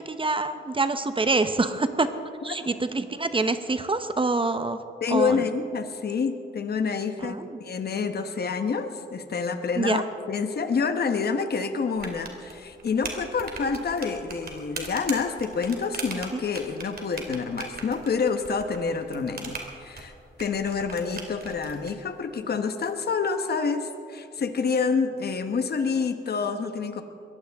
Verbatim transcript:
que ya, ya lo superé eso. ¿Y tú, Cristina, tienes hijos o, Tengo una o... hija, sí, tengo una hija que Ya, tiene doce años, está en la plena ya, adolescencia. Yo en realidad me quedé con una. Y no fue por falta de, de- de ganas, te cuento, sino que no pude tener más, ¿no? Me hubiera gustado tener otro nene, tener un hermanito para mi hija, porque cuando están solos, ¿sabes? Se crían eh, muy solitos, no tienen compañía,